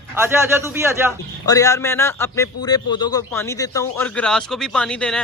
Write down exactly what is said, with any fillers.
आजा आजा तू भी आजा। और यार मैं ना अपने पूरे पौधों को पानी देता हूँ और ग्रास को भी पानी देना है।